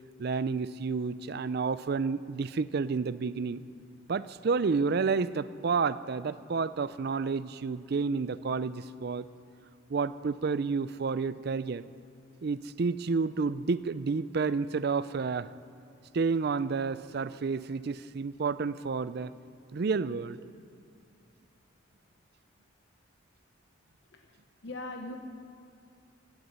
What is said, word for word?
Learning is huge and often difficult in the beginning. But slowly you realize the path, uh, that path of knowledge you gain in the college is what, what prepare you for your career. It's teach you to dig deeper instead of uh, staying on the surface, which is important for the real world. Yeah, you